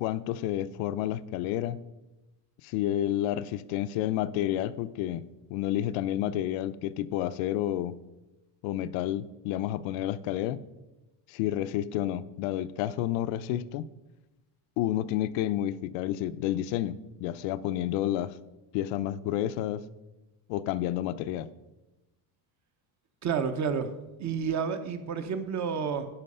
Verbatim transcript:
cuánto se deforma la escalera, si es la resistencia del material, porque uno elige también el material, qué tipo de acero o metal le vamos a poner a la escalera, si resiste o no. Dado el caso no resista, uno tiene que modificar el se- del diseño, ya sea poniendo las piezas más gruesas o cambiando material. Claro, claro. Y, a ver- y por ejemplo,